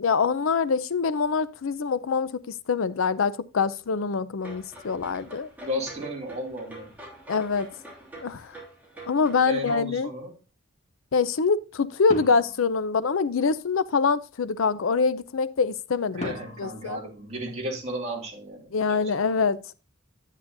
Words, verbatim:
Ya onlar da şimdi benim onlar turizm okumamı çok istemediler. Daha çok gastronomi okumamı istiyorlardı. Gastronomi, Allah Allah. Evet. Ama ben E ne oldu yani sonra? ya şimdi tutuyordu gastronomi bana ama Giresun'da falan tutuyordu kanka. Oraya gitmek de istemedim E tabii kanka, açıkçası. hadi. Gire, Giresun'da da ne yapacaksın yani? Yani Gerçekten. evet.